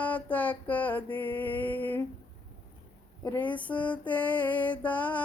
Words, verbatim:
ਤੱਕਦੇ ਰਿਸ਼ਤੇ ਦਾ